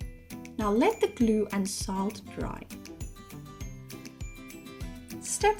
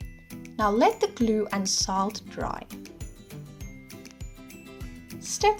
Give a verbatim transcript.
Now let the glue and salt dry. Step